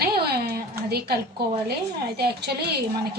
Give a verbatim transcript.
అది కలుపుకోవాలి. అయితే యాక్చువల్లీ మనకి